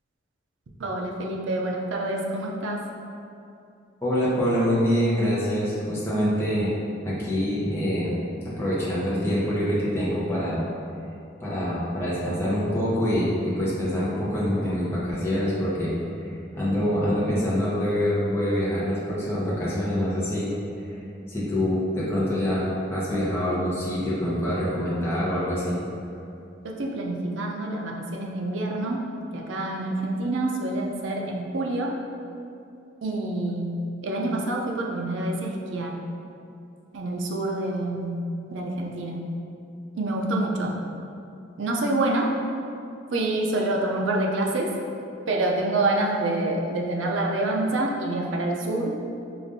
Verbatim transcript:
Hola Felipe, buenas tardes, ¿cómo estás? Hola Paula, muy bien, gracias. Justamente aquí eh, aprovechando el tiempo libre que tengo para, para, para descansar un poco y, y pues pensar un poco en, en mis vacaciones porque ando, ando pensando a dónde voy a viajar en las próximas vacaciones. No sé si, si tú de pronto ya has viajado a algún sitio que me puedas recomendar o algo así. Yo estoy planificando las vacaciones de invierno, que acá en Argentina suelen ser en julio, y el año pasado fui por primera vez a esquiar en el sur de, de Argentina y me gustó mucho. No soy buena, fui solo tomé un par de clases, pero tengo ganas de, de tener la revancha y viajar al sur